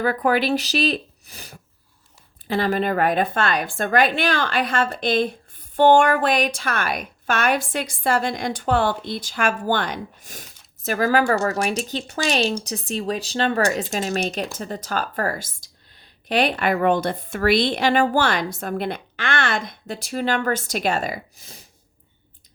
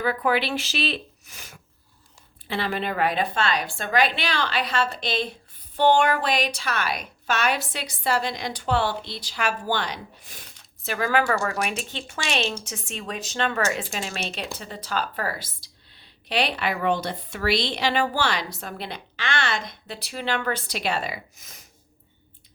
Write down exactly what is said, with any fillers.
recording sheet, and I'm going to write a five. So right now I have a four-way tie. Five, six, seven, and twelve each have one. So remember, we're going to keep playing to see which number is going to make it to the top first. Okay, I rolled a three and a one, so I'm going to add the two numbers together.